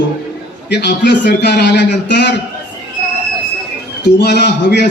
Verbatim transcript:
की आपलं सरकार आल्यानंतर तुम्हाला हवी